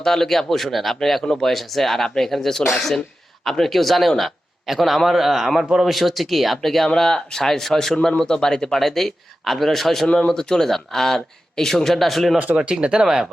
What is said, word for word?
তাহলে কি আপু শুনেন, আপনার এখনো বয়স আছে আর আপনি এখানে যে চলে আসছেন আপনার কেউ জানেও না। এখন আমার আমার পরামর্শ হচ্ছে কি, আপনাকে আমরা ছয় সম্মান মতো বাড়িতে পাঠাই দিই, আপনারা ছয় সম্মান মতো চলে যান। আর এই সংসারটা আসলে নষ্ট করা ঠিক না, তাই না ভাই?